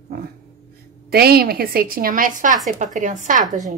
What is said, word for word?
Ó. Tem receitinha mais fácil aí pra criançada, gente?